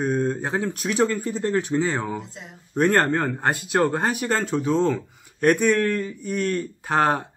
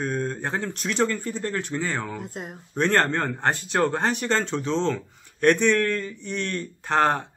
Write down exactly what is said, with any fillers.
그 약간 좀 주기적인 피드백을 주긴 해요. 맞아요. 왜냐하면 아시죠? 그 한 시간 줘도 애들이 다